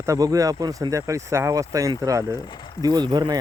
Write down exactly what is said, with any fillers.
आता बघूया आपण, संध्याकाळी सहा वाजता यंत्र आलं, दिवसभर नाही